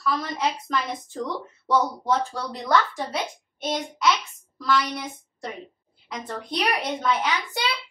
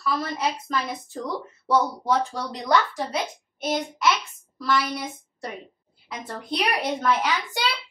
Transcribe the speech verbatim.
common x minus two, well, what will be left of it is x minus three. And so here is my answer.